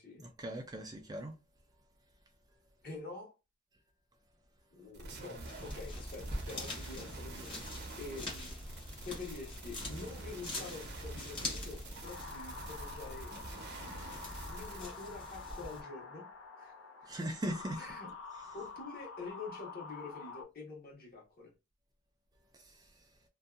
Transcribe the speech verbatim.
Sì. Ok, ok, sì, chiaro. Però... Aspetta, ok, aspetta, devo dire un po' di più. Che per dirti, non rinunciare al proprio video, però si può usare minimo una capsula al giorno. Oppure rinuncia al tuo amico preferito e non mangi caccole.